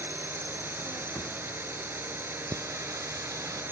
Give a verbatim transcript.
(no speech)